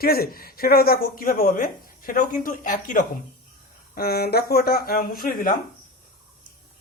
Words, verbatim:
ঠিক আছে, সেটাও দেখো কীভাবে হবে, সেটাও কিন্তু একই রকম। দেখো এটা মুছে দিলাম,